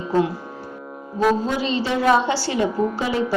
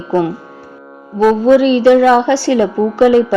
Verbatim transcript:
இருக்கும். ஒவ்வொரு இதழாக சில பூக்களை